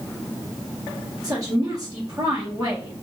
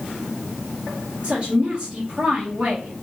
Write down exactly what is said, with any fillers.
Such nasty prying ways.